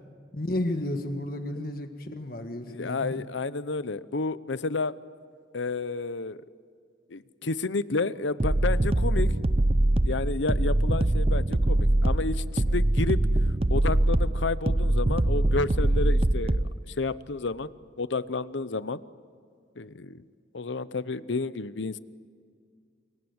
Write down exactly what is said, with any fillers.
Niye gülüyorsun? Burada gülünecek bir şey mi var Ya, gibisinden. aynen öyle. Bu mesela eee, kesinlikle ya, ben- bence komik. Yani ya- yapılan şey bence komik. Ama için içinde girip odaklanıp kaybolduğun zaman o görsellere işte şey yaptığın zaman, odaklandığın zaman eee, o zaman tabii benim gibi bir insan